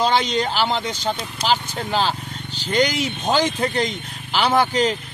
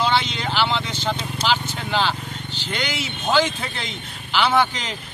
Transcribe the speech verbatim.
লড়াইয়ে আমাদের সাথে পারছে না, সেই ভয় থেকেই আমাকে